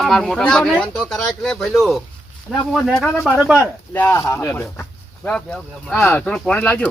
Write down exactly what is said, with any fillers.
અમાર મોટા ભાઈ ફોન તો કરાય કે ભઈલો એટલે આપો નેકળા બારે બાર લે હા હા બેવ બેવ હા થોડું પાણી લાવજો